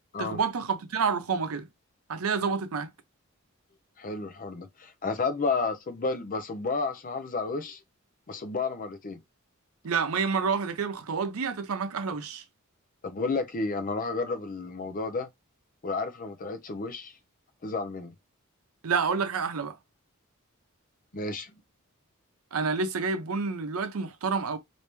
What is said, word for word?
اه. تخبطها خبطتين على الرخامه كده، هتلاقيها ظبطت معاك. حلو الحوار ده. انا ساعات بصبها بصبها عشان احافظ على الوش، بصبها على مرتين. لا، ميه مره واحده كده بالخطوات دي هتطلع معاك احلى وش. طب بقول لك ايه، انا اروح اجرب الموضوع ده، وعارف لو ما طلعتش بوش تزعل مني. لا، اقول لك حاجه احلى بقى. ماشي. انا لسه جايب بن دلوقتي محترم قوي.